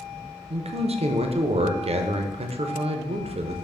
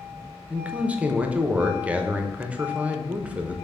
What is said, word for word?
And Coonskin went to work gathering petrified wood for the